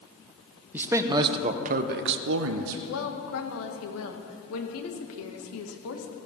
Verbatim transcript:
He spent most of October exploring this. Well, grumble as he will, when Venus appears, he is forced